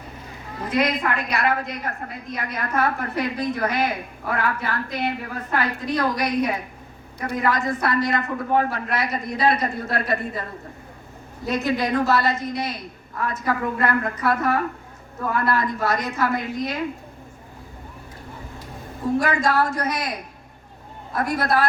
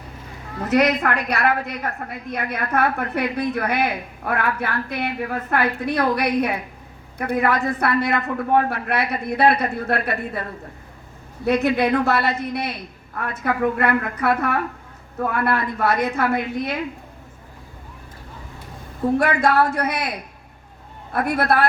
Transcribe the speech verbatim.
मुझे साढ़े ग्यारह बजे का समय दिया गया था, पर फिर भी जो है, और आप जानते हैं व्यवस्था इतनी हो गई है, कभी राजस्थान मेरा फुटबॉल बन रहा है, कभी इधर कभी उधर कभी इधर उधर। लेकिन रेणु बालाजी ने आज का प्रोग्राम रखा था तो आना अनिवार्य था मेरे लिए। कुंगड़ गांव जो है, अभी बता